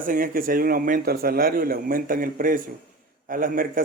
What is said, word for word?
hacen es que si hay un aumento al salario, le aumentan el precio a las mercancías